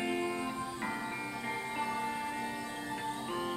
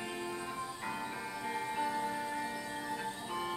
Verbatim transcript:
(no speech)